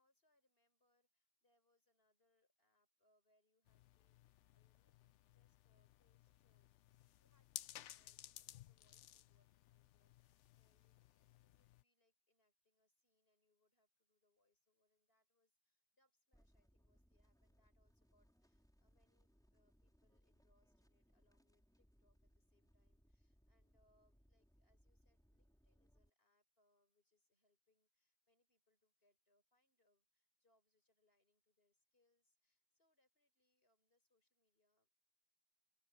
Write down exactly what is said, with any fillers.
Also, I remember there was another app uh, where you had to, uh, you know, just uh, post. Uh, you had to uh, use the voice over, and uh, uh, you you would be like enacting a scene, and you would have to do the voiceover, and that was Dub Smash, I think, was the app, and that also got uh, many uh, people engrossed in it, along with TikTok at the same time. And uh, like as you said, LinkedIn is an app uh, which is helping many people to get uh, find uh, jobs which are aligning to their skills. So definitely, um, the social media